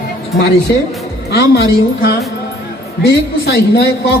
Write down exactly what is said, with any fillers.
મારી છે આ મારી હું ખા બે કુસાઈ નય ક